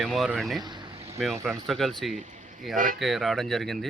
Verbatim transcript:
భీమవరం అండి. మేము ఫ్రెండ్స్తో కలిసి ఈ అరక్కి రావడం జరిగింది.